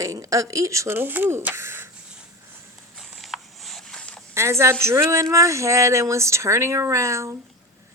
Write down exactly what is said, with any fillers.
of each little hoof. As I drew in my head and was turning around,